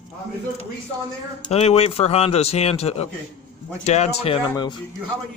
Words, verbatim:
Um, is there grease on there? Let me wait for Honda's hand to... Okay. Dad's hand to move. You, how about you